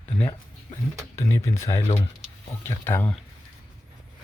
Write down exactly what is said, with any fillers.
ตัวเนี้ยตัวนี้เป็นสายลมออกจากถัง